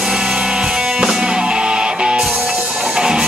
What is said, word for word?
(no speech)